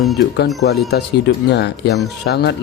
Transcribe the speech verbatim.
menunjukkan kualitas hidupnya yang sangat